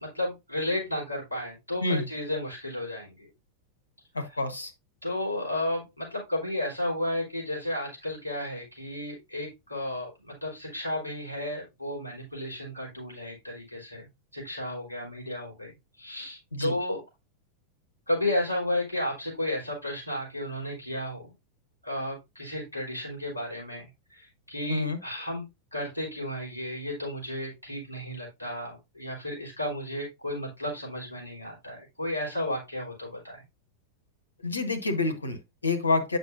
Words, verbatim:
मतलब रिलेट ना कर पाएँ, तो फिर हुँ, चीज़ें मुश्किल हो जाएँगी। Of course. तो अ, मतलब कभी ऐसा हुआ है कि जैसे आजकल क्या है कि एक अ, मतलब शिक्षा भी है, वो मैनिपुलेशन का टूल है एक तरीके से। शिक्षा हो गया, मीडिया हो गई। तो जी। कभी ऐसा हुआ है कि आपसे कोई ऐसा प्रश्न आके उन्होंने किया हो अ, किसी ट्रेडिशन के बारे में हुँ, कि हुँ। हम करते क्यों हैं ये? ये तो मुझे ठीक नहीं लगता या फिर इसका मुझे कोई मतलब समझ में नहीं आता है। कोई ऐसा वाक़या हो तो बताएँ? जी, देखिए बिल्कुल, एक वाक़या